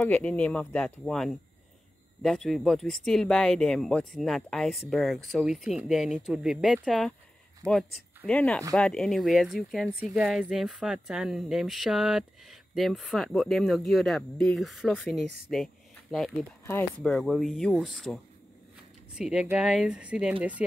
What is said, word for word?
forget the name of that one. That we, but we still buy them, but not iceberg. So we think then it would be better. But they're not bad anyway. As you can see, guys, them fat and them short. Them fat, but them no give that big fluffiness there. Like the iceberg where we used to. See there, guys? See them, they see